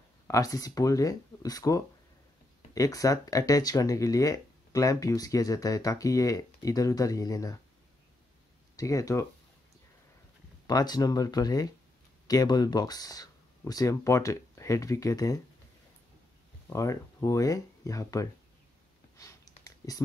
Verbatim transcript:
RCC pole है उसको एक साथ अटैच करने के लिए क्लैंप यूज़ किया जाता है ताकि ये इधर उधर हिले ना। ठीक है, तो पाँच नंबर पर है केबल बॉक्स, उसे हम पॉट हेड भी कहते हैं, और वो है यहाँ पर।